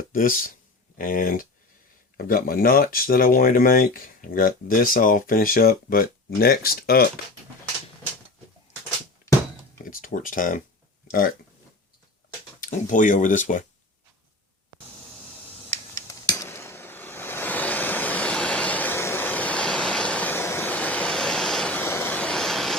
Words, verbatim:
this, and I've got my notch that I wanted to make. I've got this I'll finish up, but next up, it's torch time. Alright, I'll pull you over this way.